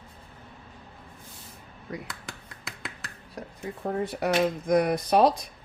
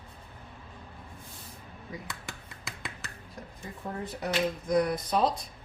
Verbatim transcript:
three, so three quarters of the salt.